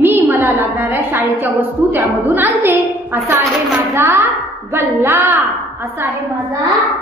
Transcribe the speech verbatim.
मी मला लागणाऱ्या शाळेच्या वस्तू त्यामधून आणते. असा आहे माझा गल्ला, असा आहे माझा